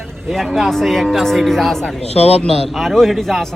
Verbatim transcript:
এই একটা আছে, এই একটা আছে, এটি যা আছে আর সব আপনার, আর ওই হেডি যা আছে